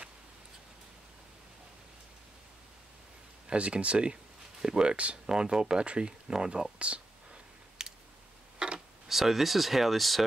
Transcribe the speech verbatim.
As you can see, it works. nine volt battery, nine volts. So this is how this circuit